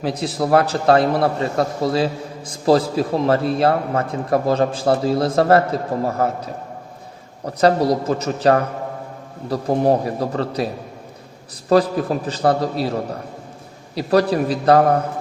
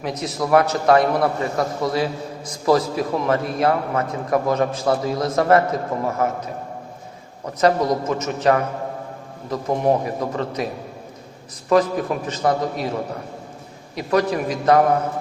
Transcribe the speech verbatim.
Ми ці слова читаємо, наприклад, коли з поспіхом Марія, Матінка Божа, пішла до Єлизавети помагати. Оце було почуття допомоги, доброти. З поспіхом пішла до Ірода. І потім віддала